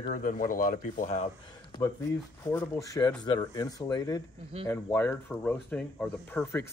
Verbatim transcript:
bigger than what a lot of people have. But these portable sheds that are insulated mm-hmm. and wired for roasting are the perfect